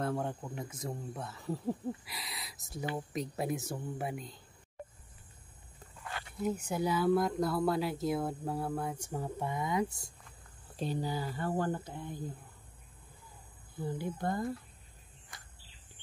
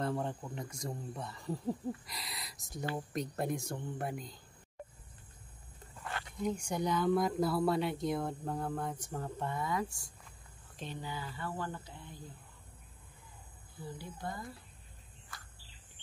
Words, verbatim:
Mara ko nag-zumba. Slow pig pa ni zumba ni. Ay, salamat na humanag yun, mga mads, mga pads. Okay na, hawa na kayo. Yun, diba?